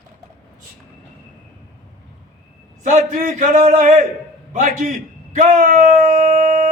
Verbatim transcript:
सात्री खणार आहे, बाकी काय?